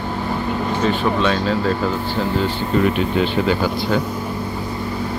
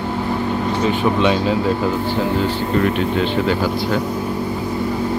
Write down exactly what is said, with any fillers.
এইসব লাইনে দেখা যাচ্ছে যে সিকিউরিটি যে এসে দেখাচ্ছে।